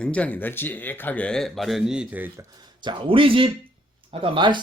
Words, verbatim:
굉장히 널찍하게 마련이 되어 있다. 자, 우리 집 아까 말씀